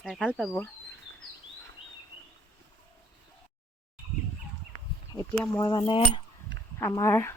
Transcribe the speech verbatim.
ভাল পাব। এতিয়া মই মানে আমাৰ